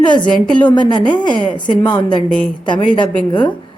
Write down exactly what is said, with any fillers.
ఇందులో gentle women అనే cinema ఉందండి, తమిళ డబ్బింగ్.